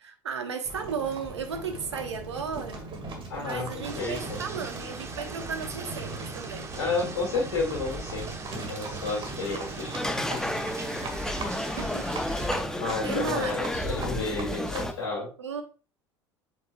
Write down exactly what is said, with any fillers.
Ah, mas tá bom. Eu vou ter que sair agora, mas Ah, a gente vai ok. se falando e a gente vai trocando as receitas também. Ah, com certeza, vamos sim. Vamos falar sobre isso. Ah, tá bom. Beijo. Tchau. Hum,